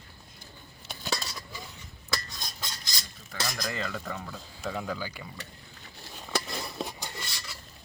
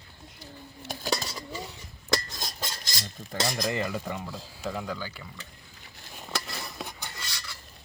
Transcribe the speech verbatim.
ಮತ್ತು ತಗೊಂಡ್ರೆ ಎರಡು ತಗೊಂಬಿಡೋದು, ತಗೊಂಡೆಲ್ಲ ಹಾಕ್ಕೊಂಬಿಡೋದು.